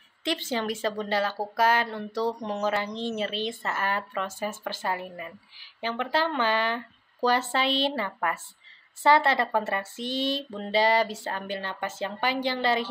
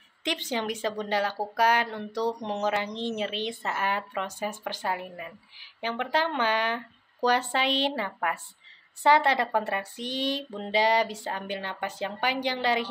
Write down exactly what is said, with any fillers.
Tips yang bisa Bunda lakukan untuk mengurangi nyeri saat proses persalinan. Yang pertama, kuasai napas. Saat ada kontraksi, Bunda bisa ambil napas yang panjang dari